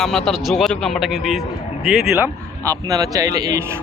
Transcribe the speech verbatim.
আমরা তার যোগাযোগ নাম্বারটা কিন্তু দিয়ে দিলাম। আপনারা চাইলে এই